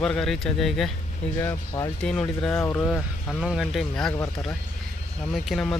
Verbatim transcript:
ವರ್ಗ ರೀಚ್ ಅದೇ ಈಗ ಈಗ ಪಾಲ್ಟಿ ನೋಡಿದ್ರೆ ಅವರು ಹನ್ನೊಂದು ಗಂಟೆ ಮ್ಯಾಗ ಬರ್ತಾರೆ. ನಮ್ಮಕ್ಕಿನ